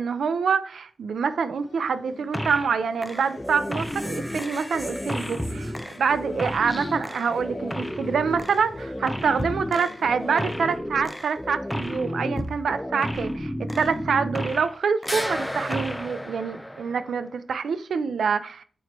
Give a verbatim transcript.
إن هو ب مثلًا أنتِ حددتِ له ساعة معينة، يعني بعد الساعة اتناشر اقفلي مثلًا الفيسبوك، بعد آآ مثلًا هاقول لِك الإنستجرام مثلًا هاستخدمه تلات ساعات، بعد التلات ساعات تلات ساعات في اليوم أيًا كان بقى الساعة كام، التلات ساعات دول لو خلصوا ما تفتحلهوش يعني إنك ما تفتحليش ال